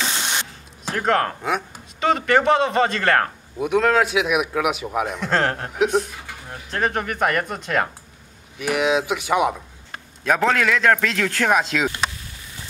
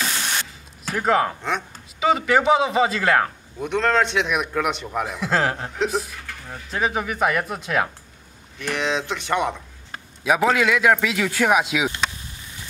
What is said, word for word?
徐哥，嗯，都是冰雹都放几个了？我都慢慢起来，他给他搁到消化了嘛。今天准备咋样子吃呀？得这个香辣的，要帮你来点白酒去下酒。